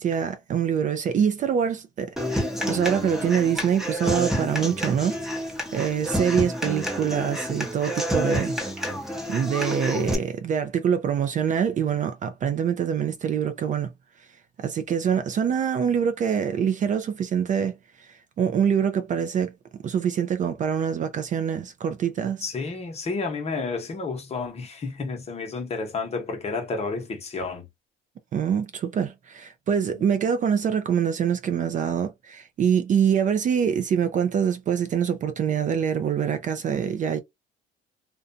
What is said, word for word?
existía un libro ese. Y Star Wars, eh, pues ahora que lo tiene Disney, pues ha dado para mucho, ¿no? Eh, series, películas y todo tipo de, de, de artículo promocional. Y bueno, aparentemente también este libro, qué bueno. Así que suena, suena un libro que ligero, suficiente, un, un libro que parece suficiente como para unas vacaciones cortitas. Sí, sí, a mí me, sí me gustó, a mí se me hizo interesante porque era terror y ficción. Mm, súper. Pues me quedo con estas recomendaciones que me has dado y, y a ver si, si me cuentas después si tienes oportunidad de leer Volver a casa. eh, Ya